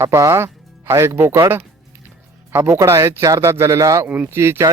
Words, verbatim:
हा पहा, हा एक बोकड. हा बोकड आहे चार दात झालेला, उंची चाळीस